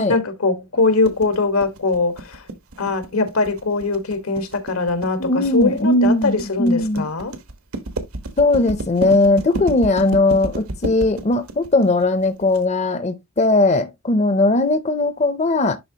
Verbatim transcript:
なんかこう、こういう行動がこう、あ、やっぱりこういう経験したからだなとか、そういうのってあったりするんですか？そうですね。特にあのうち、ま、元野良猫がいて、この野良猫の子が